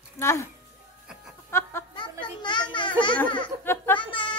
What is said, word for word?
Nah. Mama, mama, mama.